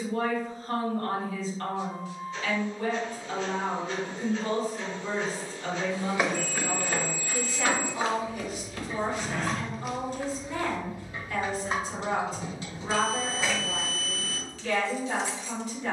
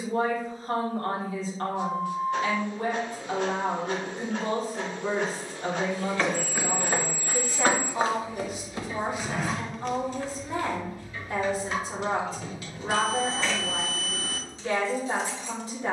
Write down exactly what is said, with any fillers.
His wife hung on his arm and wept aloud with the convulsive bursts of a mother's sorrow. To check all his horses and all his men, Ellison interrupted, rather unwisely, getting that come to